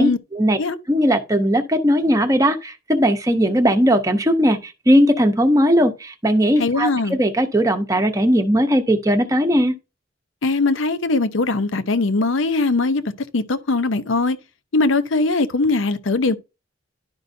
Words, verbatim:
Ừm, này vậy hả? giống như là từng lớp kết nối nhỏ vậy đó, giúp bạn xây dựng cái bản đồ cảm xúc nè, riêng cho thành phố mới luôn. Bạn nghĩ Hay quá sao về cái ha! việc á chủ động tạo ra trải nghiệm mới thay vì chờ nó tới nè? À, mình thấy cái việc mà chủ động tạo trải nghiệm mới ha, mới giúp là thích nghi tốt hơn đó bạn ơi. Nhưng mà đôi khi á thì cũng ngại là thử điều